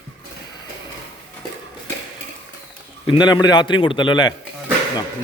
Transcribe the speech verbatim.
ഇന്നലെ നമ്മൾ രാത്രിയും കൊടുത്തല്ലോ അല്ലേ?